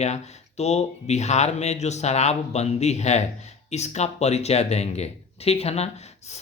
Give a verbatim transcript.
गया तो बिहार में जो शराब बंदी है इसका परिचय देंगे, ठीक है ना।